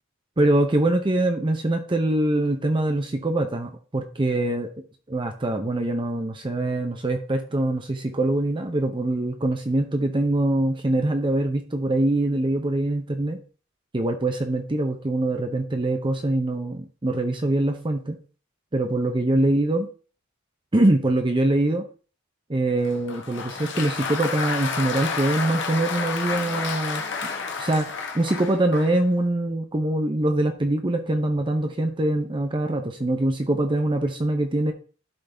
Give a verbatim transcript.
Pero qué bueno que mencionaste el tema de los psicópatas, porque hasta, bueno, yo no, no sé, no soy experto, no soy psicólogo ni nada, pero por el conocimiento que tengo en general de haber visto por ahí, de leído por ahí en internet, que igual puede ser mentira porque uno de repente lee cosas y no, no revisa bien las fuentes, pero por lo que yo he leído, por lo que yo he leído, eh, por lo que sé es que los psicópatas en general pueden mantener una vida, o sea, un psicópata no es un como los de las películas que andan matando gente en- a cada rato, sino que un psicópata es una persona que tiene